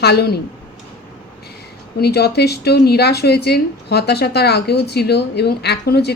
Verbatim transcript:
ভালো নেই। উনি যথেষ্ট নিরাশ হয়েছেন, হতাশা তার আগেও ছিল এবং এখনও যে